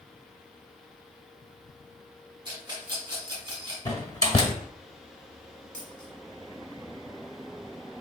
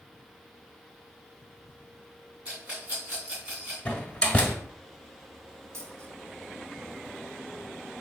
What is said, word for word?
(no speech)